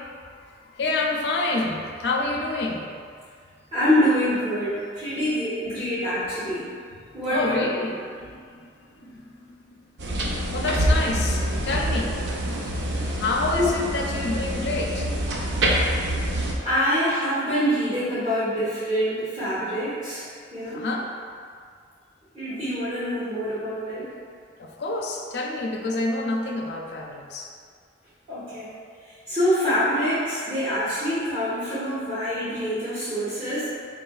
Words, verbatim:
Hey, I'm fine. How are you doing? I'm doing good. Pretty great actually. What Oh, about you? really? Oh, that's nice. Tell me, how is it that you're doing great? I have been reading about different fabrics. Yeah. Huh? Do you want to know more about it? Of course. Tell me, because I know nothing about fabrics. Okay. So fabrics, they actually come from a wide range of sources